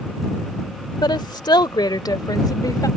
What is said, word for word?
But a still greater difference would be found